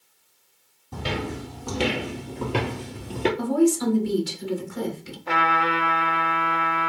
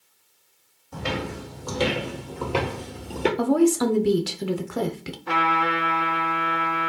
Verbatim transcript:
A voice on the beach under the cliff.